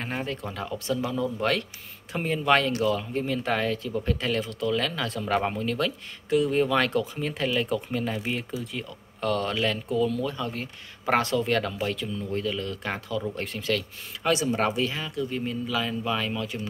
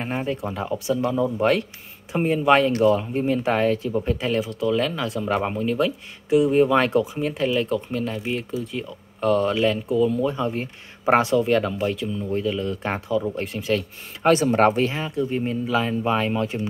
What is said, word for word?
na đây còn là option bao nôn với tham miên vai angle vì miền tại chỉ bộ phép telephoto lens này sầm rạp mùi ní với cứ vì vai cột miền tele cột miền này vì cứ chỉ ở lens cô mũi hơi vì prasovia đầm bay chùm núi từ lừa cá thọ rục ấy xem xem hơi sầm rạp vì ha cứ vì miền lens vai màu chùm